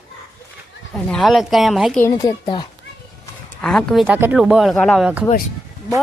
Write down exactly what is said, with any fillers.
અને હાલત કાંઈ આમ હાંકી નથી શકતા. હાંકવી તા કેટલું બળ કરાવે ખબર છે.